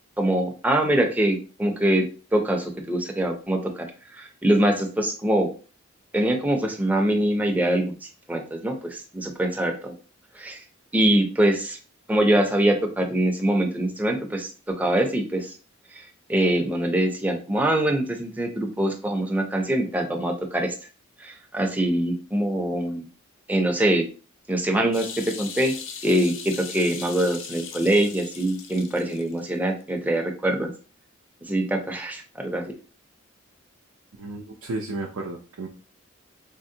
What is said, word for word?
como, ah, mira, que como que tocas o que te gustaría como tocar. Y los maestros pues como tenían como pues una mínima idea de algunos instrumentos, ¿no? Pues no se pueden saber todo. Y pues como yo ya sabía tocar en ese momento un instrumento, pues tocaba ese y pues, eh, bueno, le decían como, ah, bueno, entonces entre el grupo escogamos una canción y tal, vamos a tocar esta. Así como, eh, no sé, si no sé mal, una vez que te conté, eh, que toqué Mago de Oz en el colegio, así, que me pareció muy emocionante, que me traía recuerdos. Así, ¿te acuerdas? Algo así. Mm, sí, sí, me acuerdo. Que